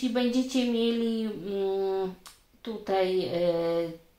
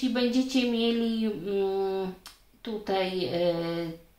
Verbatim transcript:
Jeśli będziecie mieli tutaj